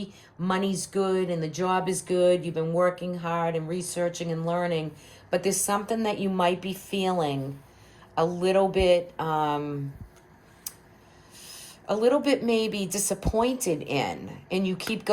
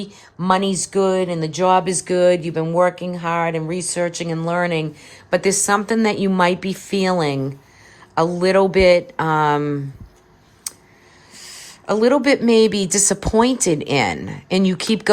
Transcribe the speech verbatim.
money's good and the job is good, you've been working hard and researching and learning, but there's something that you might be feeling a little bit, um, a little bit maybe disappointed in, and you keep going.